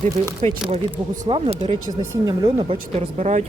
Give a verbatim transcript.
Печиво від Богуславна, до речі, з насінням льону, бачите, розбирають